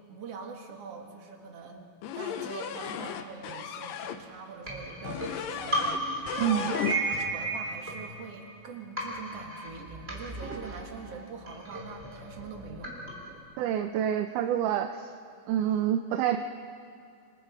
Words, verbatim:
无聊的时候，就是可能会有一些反差，或者说比较我的话还是会更注重感觉一点。我就觉得这个男生人不好的话，那谈什么都没用。对对，他如果嗯不太